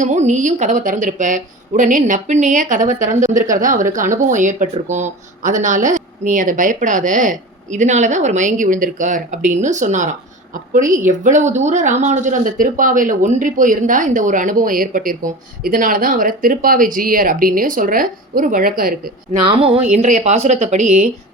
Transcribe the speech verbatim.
நீயும் கதவை திறந்திருப்ப, உடனே நப்பின்னையே கதவை திறந்து வந்திருக்கிறதா அவருக்கு அனுபவம் ஏற்பட்டிருக்கும். அதனால நீ அதை பயப்படாத, இதனாலதான் அவர் மயங்கி விழுந்திருக்கார் அப்படின்னு சொன்னாராம். அப்படி எவ்வளவு தூரம் ராமானுஜர் அந்த திருப்பாவையில ஒன்றி போய் இருந்தா இந்த ஒரு அனுபவம் ஏற்பட்டிருக்கும். இதனாலதான் அவரை திருப்பாவை ஜீயர் அப்படின்னே சொல்ற ஒரு வழக்கம் இருக்கு. நாமும் இன்றைய பாசுரத்தைப்படி